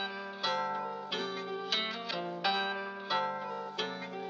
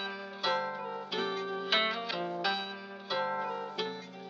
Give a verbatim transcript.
(no speech)